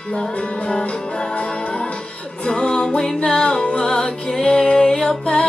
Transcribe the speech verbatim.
La, la, la. Don't we know what your